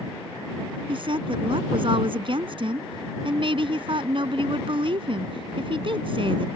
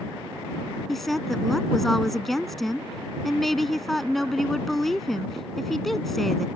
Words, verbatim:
He said that luck was always against him, and maybe he thought nobody would believe him if he did say that